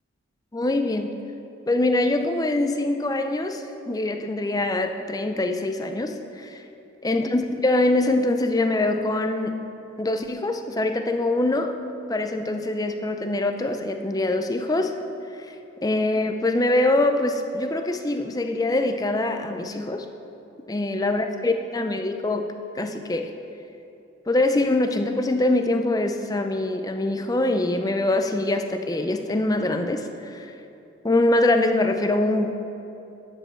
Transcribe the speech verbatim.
Muy bien. Pues mira, yo como en cinco años, yo ya tendría treinta y seis años. Entonces, yo en ese entonces yo ya me veo con dos hijos. O sea, ahorita tengo uno, para ese entonces ya espero tener otro, o sea, ya tendría dos hijos. Eh, pues me veo, pues yo creo que sí, seguiría dedicada a mis hijos. Eh, la verdad es que ahorita me dedico casi que, podría decir un ochenta por ciento de mi tiempo es a mi, a mi hijo y me veo así hasta que ya estén más grandes. Un más grandes me refiero a un